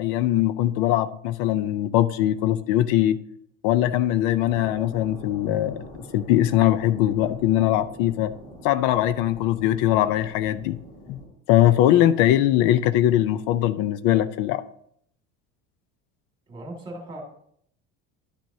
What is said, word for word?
ايام ما كنت بلعب مثلا بابجي كول اوف ديوتي، ولا اكمل زي ما انا مثلا في ال في البي اس اللي انا بحبه دلوقتي ان انا العب فيفا. ساعات بلعب عليه كمان كول اوف ديوتي والعب عليه الحاجات دي. ف- فقول لي انت ايه ال- ايه الكاتيجوري المفضل بالنسبه لك في اللعب؟ هو انا بصراحه